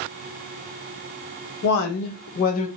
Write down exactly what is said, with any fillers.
One, whether